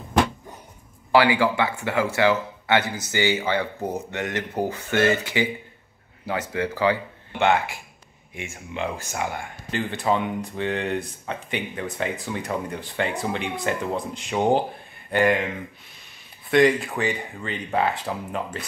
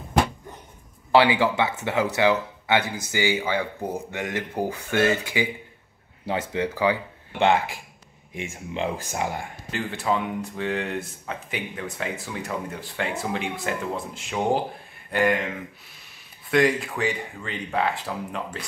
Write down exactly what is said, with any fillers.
Finally got back to the hotel. As you can see, I have bought the Liverpool third kit. Nice burp, Kai. Back is Mo Salah. Louis Vuitton's was, I think there was fake. Somebody told me there was fake. Somebody said there wasn't sure. Um, thirty quid, really bashed. I'm not risking